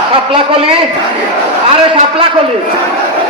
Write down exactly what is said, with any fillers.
শাপলা কলি, আরে শাপলা কলি।